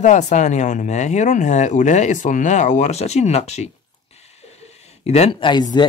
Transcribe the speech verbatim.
هذا صانع ماهر، هؤلاء صناع ورشة النقش. إذن أعزائي